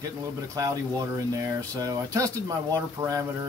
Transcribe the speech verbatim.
Getting a little bit of cloudy water in there. So I tested my water parameter.